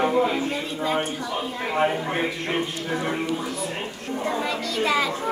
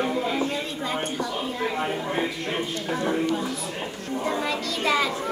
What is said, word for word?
I'm really glad to help you out. The money that